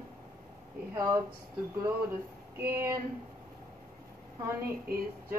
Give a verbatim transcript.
It helps to glow the skin. Honey is just